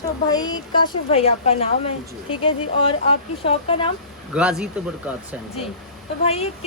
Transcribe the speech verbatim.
तो भाई काशिफ भाई आपका नाम है, ठीक है जी, और आपकी शॉप का नाम गाजी तबरकात सेंटर जी। तो भाई